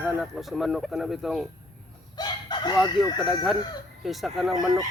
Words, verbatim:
Anak ko sa manok kanang bitong muagi og kadaghan kaysa kanang manok